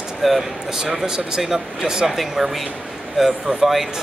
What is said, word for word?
um, a service, so to say, not just something where we uh, provide